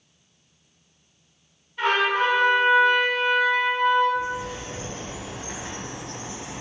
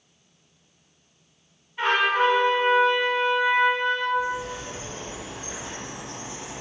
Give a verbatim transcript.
(no speech)